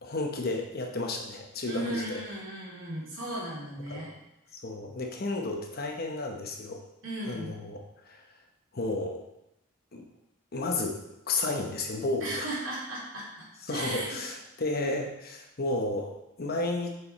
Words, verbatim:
本気でやってましたね、中学時代。うんうんうん、そうなんだね。そうで剣道って大変なんですよ。うん、あのもうまず臭いんですよ、防具が。そうでもう毎日